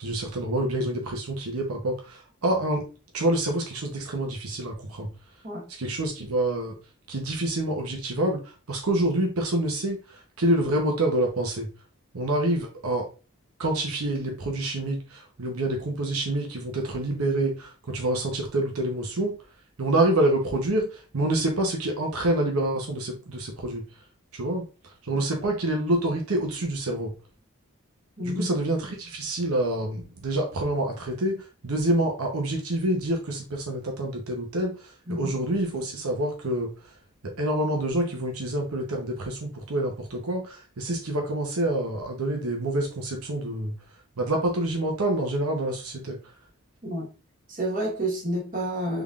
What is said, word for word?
dans une certaine norme, ou bien ils ont une dépression qui est liée par rapport à un... Tu vois, le cerveau, c'est quelque chose d'extrêmement difficile à comprendre. Ouais. C'est quelque chose qui, va, qui est difficilement objectivable, parce qu'aujourd'hui, personne ne sait quel est le vrai moteur de la pensée. On arrive à quantifier les produits chimiques, ou bien les composés chimiques qui vont être libérés quand tu vas ressentir telle ou telle émotion, et on arrive à les reproduire, mais on ne sait pas ce qui entraîne la libération de ces, de ces produits. Tu vois? Genre, on ne sait pas quelle est l'autorité au-dessus du cerveau. Du coup, ça devient très difficile, à, déjà, premièrement, à traiter, deuxièmement, à objectiver, dire que cette personne est atteinte de tel ou tel. Et aujourd'hui, il faut aussi savoir qu'il y a énormément de gens qui vont utiliser un peu le terme dépression pour tout et n'importe quoi, et c'est ce qui va commencer à, à donner des mauvaises conceptions de, bah, de la pathologie mentale, en général, dans la société. Ouais. C'est vrai que ce n'est pas...